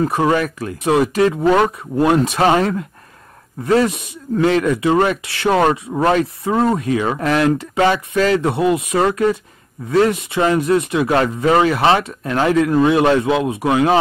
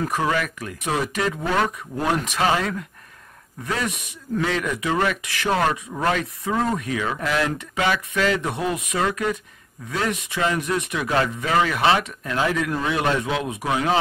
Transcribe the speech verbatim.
correctly. So it did work one time. This made a direct short right through here and backfed the whole circuit. This transistor got very hot and I didn't realize what was going on.